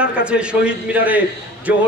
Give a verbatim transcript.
কাছে শহীদ মিনারে